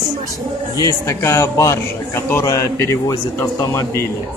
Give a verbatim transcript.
Есть такая баржа, которая перевозит автомобили.